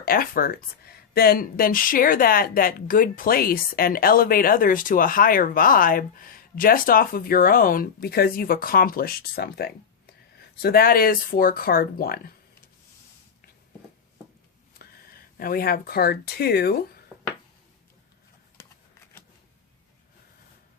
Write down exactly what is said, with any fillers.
efforts, then then share that that good place and elevate others to a higher vibe just off of your own, because you've accomplished something. So that is for card one. Now we have card two.